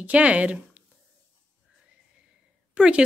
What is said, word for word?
quer. Porque